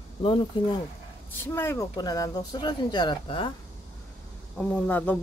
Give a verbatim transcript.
너는 그냥 치마 입었구나. 난 너 쓰러진 줄 알았다. 어머, 나 너